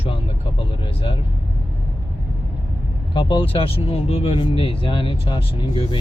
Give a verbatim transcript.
Şu anda kapalı rezerv. Kapalı çarşının olduğu bölümdeyiz. Yani çarşının göbeği.